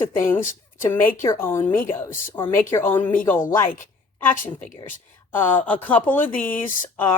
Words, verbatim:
to things to make your own Migos or make your own Migo-like action figures. Uh, a couple of these are